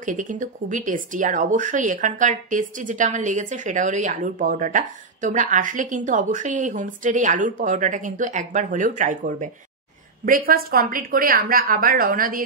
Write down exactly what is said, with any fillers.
খেতে কিন্তু খুবই টেস্টি। আর অবশ্যই এখানকার টেস্টি যেটা আমার লেগেছে সেটা হলো এই আলুর পরোটাটা। তোমরা আসলে কিন্তু অবশ্যই এই হোমস্টের এই আলুর পরোটাটা কিন্তু একবার হলেও ট্রাই করবে। ব্রেকফাস্ট কমপ্লিট করে আমরা আবার রওনা দিয়ে